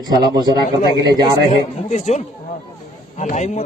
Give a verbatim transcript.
सलाम मुजरा करने के लिए जा रहे हैं।